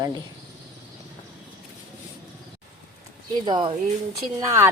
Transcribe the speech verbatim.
అండి ఇదో ఈ చిన్న